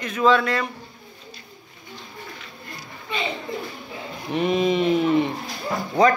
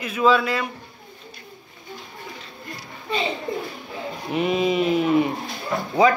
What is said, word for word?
is your name? Hmm. What